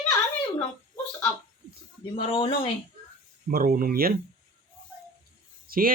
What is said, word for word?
Ano yung lang push up? Di marunong eh. Marunong yan.